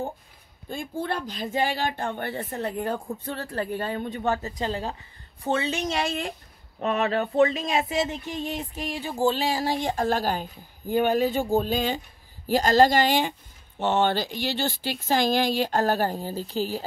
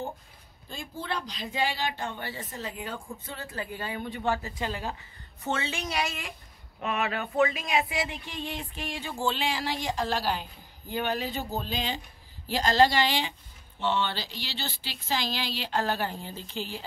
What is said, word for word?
तो ये पूरा भर जाएगा, टावर जैसा लगेगा, खूबसूरत लगेगा। ये मुझे बहुत अच्छा लगा। फोल्डिंग है ये, और फोल्डिंग ऐसे है, देखिए ये इसके ये जो गोले हैं ना ये अलग आए हैं, ये वाले जो गोले हैं ये अलग आए हैं, और ये जो स्टिक्स आई हैं ये अलग आई हैं। देखिए ये